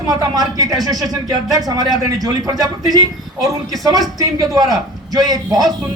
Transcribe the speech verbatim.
माता market association के अध्यक्ष हमारे आदरणीय जोली प्रजापति जी और उनकी समस्त टीम के द्वारा जो एक बहुत सुंदर